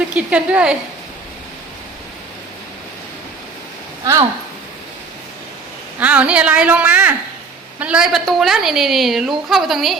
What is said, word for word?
สะกิดกันด้วยอ้าวอ้าวนี่อะไรลงมามันเลยประตูแล้วนี่นี่นี่รูเข้าไปตรงนี้